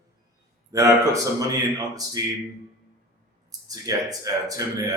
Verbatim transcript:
Then I put some money in on the Steam to get uh, Terminator